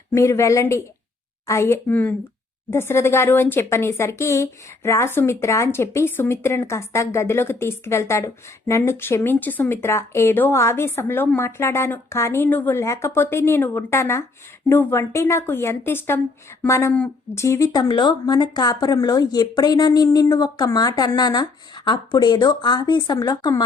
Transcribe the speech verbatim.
మీరు వెళ్ళండి అయ్య దశరథ గారు అని చెప్పనేసరికి రా సుమిత్ర అని చెప్పి సుమిత్రను కాస్త గదిలోకి తీసుకువెళ్తాడు. నన్ను క్షమించు సుమిత్ర, ఏదో ఆవేశంలో మాట్లాడాను, కానీ నువ్వు లేకపోతే నేను ఉంటానా? నువ్వంటే నాకు ఎంత ఇష్టం. మనం జీవితంలో మన కాపురంలో ఎప్పుడైనా నేను నిన్ను ఒక్క మాట అన్నానా? అప్పుడేదో ఆవేశంలో ఒక